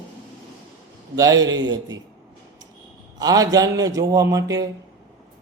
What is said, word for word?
ગાઈ રહી હતી. આ જાનને જોવા માટે